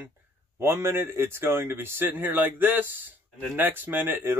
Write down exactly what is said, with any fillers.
One minute it's going to be sitting here like this, and the next minute it'll